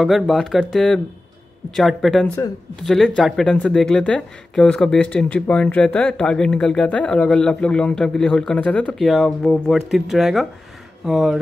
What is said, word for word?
अगर बात करते हैं चार्ट पैटर्न से, तो चलिए चार्ट पैटर्न से देख लेते हैं क्या उसका बेस्ट एंट्री पॉइंट रहता है, टारगेट निकल के आता है, और अगर आप लोग लॉन्ग टर्म के लिए होल्ड करना चाहते हैं तो क्या वो वर्थ इट रहेगा। और